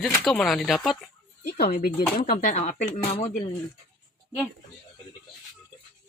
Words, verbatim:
Dito ikaw marami dapat. Ikaw may video din. Kamtan ang apel mga model. Okay.